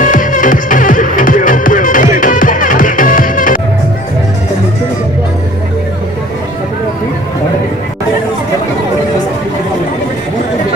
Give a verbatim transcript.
(no speech)